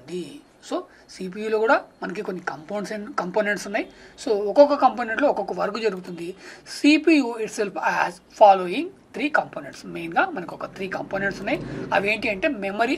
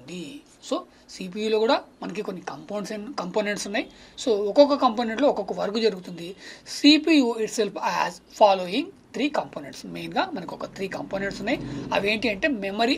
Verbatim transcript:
So సిపియూలో కూడా మనకి కొన్ని కంపౌండ్స్ కంపోనెంట్స్ ఉన్నాయి. సో ఒక్కొక్క కంపోనెంట్లో ఒక్కొక్క వర్క్ జరుగుతుంది. CPU it self as following three components. మెయిన్గా మనకు ఒక త్రీ కంపోనెంట్స్ ఉన్నాయి. అవి ఏంటి అంటే మెమరీ